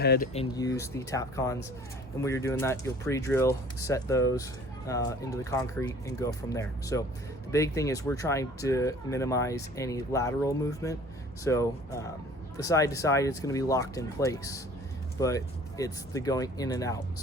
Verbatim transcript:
ahead and use the Tapcons, and when you're doing that, you'll pre-drill, set those uh, into the concrete, and go from there. So the big thing is we're trying to minimize any lateral movement. So um, the side to side, it's going to be locked in place, but it's the going in and out.